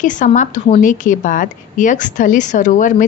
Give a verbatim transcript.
के समाप्त होने के बाद यज्ञस्थली सरोवर में